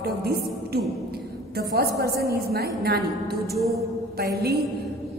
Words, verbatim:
of these two. The first person is my Nani. तो जो पहली